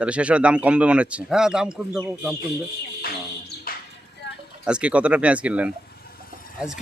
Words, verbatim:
তাহলে সেই সময় দাম কমবে মনে হচ্ছে? হ্যাঁ দাম কম দেবো, দাম কমবে। আজকে কতটা পেঁয়াজ কিনলেন? আজকে